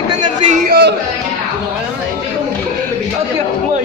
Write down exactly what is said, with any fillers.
Cái gì ơ? Ơ kìa, mời